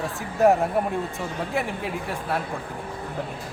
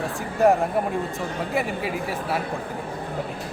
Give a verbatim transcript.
ಪ್ರಸಿದ್ಧ ರಂಗಮಂದಿರ ಉತ್ಸವದ ಬಗ್ಗೆ ನಿಮಗೆ ಡೀಟೇಲ್ಸ್ ನಾನು ಕೊಡ್ತೀನಿ ಬನ್ನಿ.